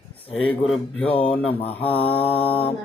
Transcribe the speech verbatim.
శ్రీ గురుభ్యో నమః.